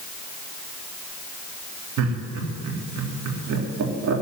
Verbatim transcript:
(no speech)